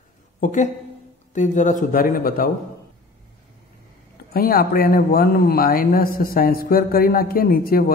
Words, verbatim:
Okay, તો એ જરા સુધારીને બતાવો. અહીંયા આપણે એને વન માઇનસ સાઇન સ્ક્વેર કરી નાખીએ, નીચે